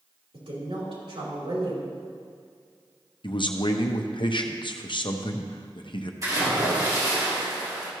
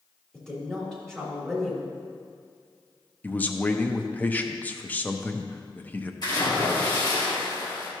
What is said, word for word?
It did not trouble William. He was waiting with patience for something that he had